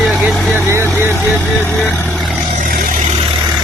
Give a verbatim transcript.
Geç diye diye diye diye diye diye.